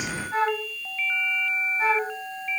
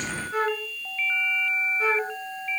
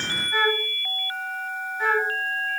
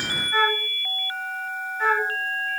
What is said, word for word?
(no speech)